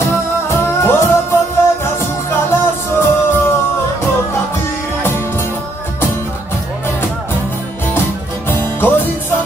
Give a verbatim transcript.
Con